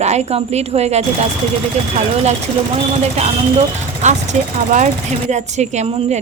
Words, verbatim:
প্রায় কমপ্লিট হয়ে গেছে। কাছ থেকে দেখে ভালোও লাগছিলো, মনের মধ্যে একটা আনন্দ আসছে, আবার থেমে যাচ্ছে কেমন জানি।